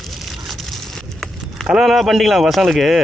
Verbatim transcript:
கலர்லாம் பண்ணிக்கலாம் பசங்களுக்கு.